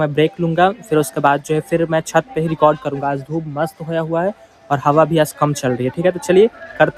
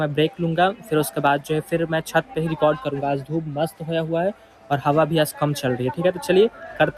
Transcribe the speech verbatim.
मैं ब्रेक लूँगा, फिर उसके बाद जो है फिर मैं छत पे ही रिकॉर्ड करूँगा। आज धूप मस्त होया हुआ है और हवा भी आज कम चल रही है। ठीक है, तो चलिए करते